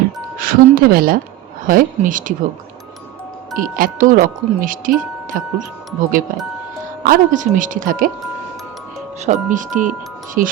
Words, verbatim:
সন্ধেবেলা হয় মিষ্টি ভোগ। এই এত রকম মিষ্টি ঠাকুর ভোগে পায়। আরও কিছু মিষ্টি থাকে, সব মিষ্টি সেই